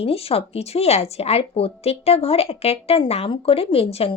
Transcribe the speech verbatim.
জিনিস সব কিছুই আছে, আর প্রত্যেকটা ঘর এক একটা নাম করে মেনশন